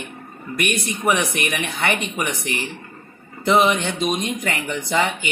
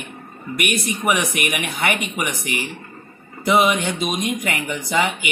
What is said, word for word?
base equal असेल आणि height equal असेल तर ह्या दोन्ही ट्रायंगलचा